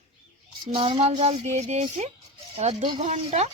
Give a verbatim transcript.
Normal জল দিয়ে দিয়েছি। এবার দু ঘন্টা